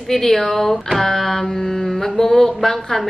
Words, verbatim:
video, um, magmumukbang kami